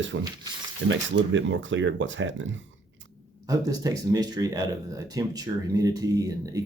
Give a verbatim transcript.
This one, it makes it a little bit more clear what's happening. I hope this takes the mystery out of uh, temperature, humidity, and